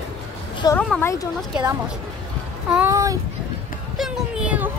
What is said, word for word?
Solo mamá y yo nos quedamos. Ay, tengo miedo.